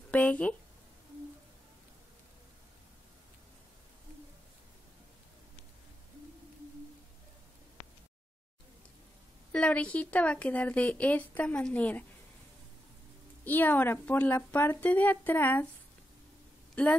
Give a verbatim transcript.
pegue la orejita va a quedar de esta manera. Y ahora por la parte de atrás la